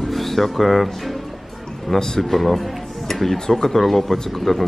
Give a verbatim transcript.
всякое насыпано. Это яйцо, которое лопается, когда